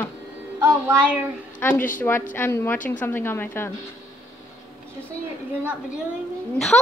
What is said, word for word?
Oh, why? I'm just watch. I'm watching something on my phone. Seriously, you're not videoing me? No.